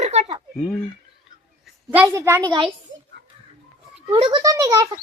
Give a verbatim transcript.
guys ఇట్లాంటి guys ఉడుకుతుంది guys